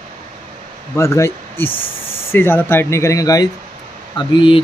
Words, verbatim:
बस गाइस इससे ज़्यादा टाइट नहीं करेंगे गाइस। अभी